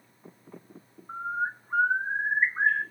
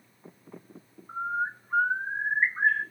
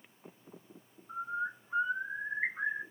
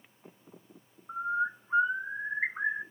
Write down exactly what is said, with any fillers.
(no speech)